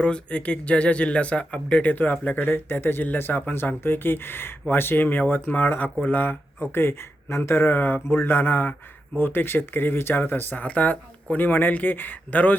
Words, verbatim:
रोज एक एक ज्या ज्या जिल्ह्याचा अपडेट येतो आहे आपल्याकडे त्या त्या जिल्ह्याचा आपण सांगतो आहे की वाशिम, यवतमाळ, अकोला, ओके, नंतर बुलढाणा. बहुतेक शेतकरी विचारत असतात. आता कोणी म्हणेल की दररोज